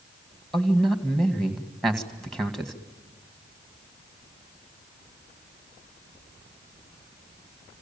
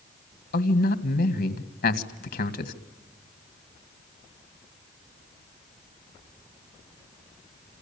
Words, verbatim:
"Are you not married?" asked the Countess.